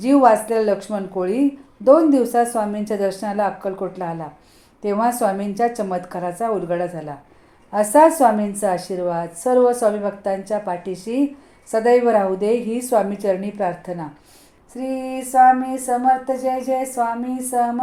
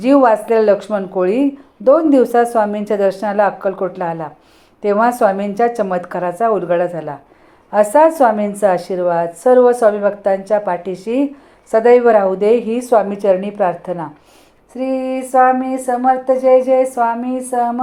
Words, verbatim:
जीव वाचलेला लक्ष्मण कोळी दोन दिवसात स्वामींच्या दर्शनाला अक्कलकोटला आला. तेव्हा स्वामींच्या चमत्काराचा उलगडा झाला. असा स्वामींचा आशीर्वाद सर्व स्वामी भक्तांच्या पाठीशी सदैव राहू दे ही स्वामीचरणी प्रार्थना. श्री स्वामी समर्थ. जय जय स्वामी समर्थ.